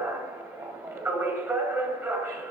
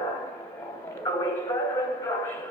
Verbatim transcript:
Await further instructions.